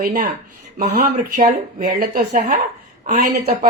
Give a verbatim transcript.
పోయిన మహావృక్షాలు వేళ్లతో సహా ఆయన తప